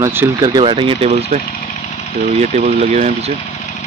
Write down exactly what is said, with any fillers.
Chill करके बैठेंगे tables पे। तो ये टेबल्स लगे हुए हैं पीछे।